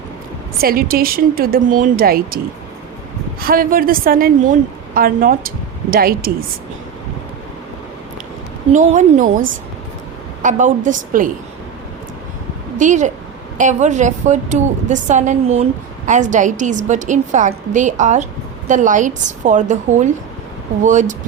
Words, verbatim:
salutation to the moon deity. However, the sun and moon are not deities. No one knows about this play. They ever referred to the sun and moon as deities, but in fact they are the lights for the whole world.